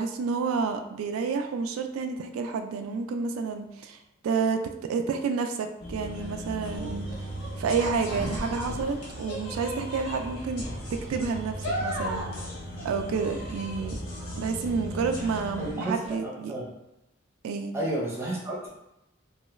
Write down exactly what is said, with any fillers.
باحس إن هو بيريّح ومش شرط يعني تحكيه لحد، يعني ممكن مثلًا ت تكت تحكي لنفسك، يعني مثلًا في أي حاجة، يعني حاجة حصلت ومش عايز تحكيها لحد ممكن تكتبها لنفسك مثلًا أو كده، يعني باحس إن مجرد ما ما باحس حد ي أكتر. إيه؟ أيوه، بس باحس أكتر